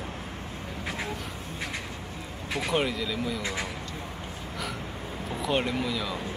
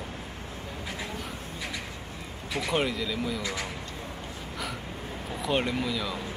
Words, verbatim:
보컬 이제 랩몬 형으로 하고 보컬 랩몬 형